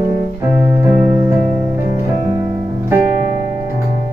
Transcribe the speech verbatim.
(no speech)